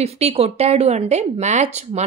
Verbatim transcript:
fifty కొట్టాడు అంటే match